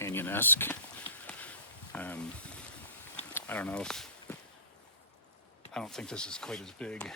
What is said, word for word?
canyon-esque. Um, I don't know if, I don't think this is quite as big